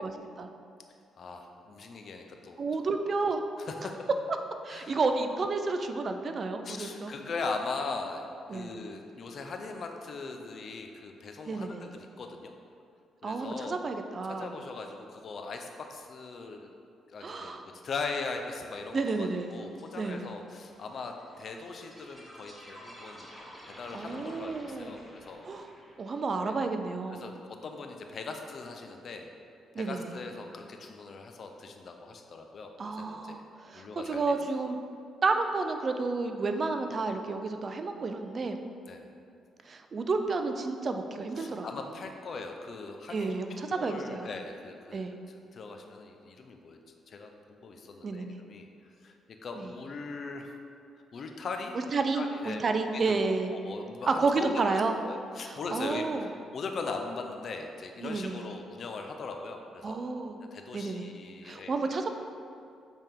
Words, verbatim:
맛있겠다. 아 음식 얘기하니까 또 오돌뼈. 이거 어디 인터넷으로 주문 안 되나요? 오돌뼈? 그게 아마 네. 그 요새 한인마트들이 그 배송하는 네네네. 데들이 있거든요. 아 한번 그래서 찾아봐야겠다. 찾아보셔 가지고 그거 아이스박스 아니 그 뭐지 드라이 아이스 막 이런 거 넣어 가지고 네네네네. 네. 포장해서 아마 대도시들은 거의 대부분 배달을 하는 걸로 알고 있어요. 어. 그래서 어 한번 그래서 알아봐야겠네요. 어떤 분이 이제 베가스트 사시는데 네네네. 베가스트에서 그렇게 주문을 해서 드신다고 하시더라고요. 요새는 아. 인제 그 물류가 잘 돼 제가 있어서. 지금 다른 거는 그래도 웬만하면 다 이렇게 여기서 다 해 먹고 이러는데 네. 오돌뼈는 진짜 먹기가 아마 힘들더라고요. 팔 거예요. 그 예. 한인 한번 찾아봐야겠어요. 네. 그 그 예. 저 들어가시면은 이 이름이 뭐였지? 제가 보고 있었는데 네네네. 이름이 그러니까 네. 울 울타리? 울타리? 울타리 예 울타리? 거기도 뭐 예. 뭐 뭐 아 한 거기도 서울에도 있을 팔아요? 거예요. 모르겠어요. 여기 어. 오돌뼈는 안 봤는데 이제 이런 식으로 네네네. 운영을 하더라고요. 그래서 어. 그냥 네네네. 어 대도시에 한번 찾아